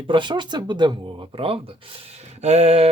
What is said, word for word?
І про що ж це буде мова, правда? Е,